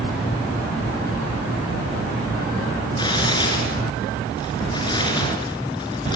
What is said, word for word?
(no speech)